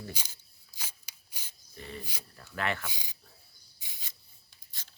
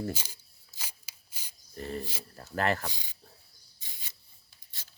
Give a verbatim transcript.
หนึ่งเออดักได้ครับ